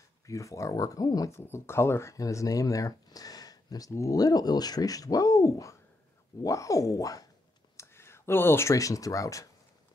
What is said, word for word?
Beautiful artwork. Oh, I like the little color in his name there. There's little illustrations. Whoa! Whoa! Little illustrations throughout.